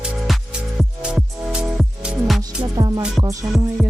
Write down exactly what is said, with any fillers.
মশলাটা আমার কষানো হয়ে গেছে।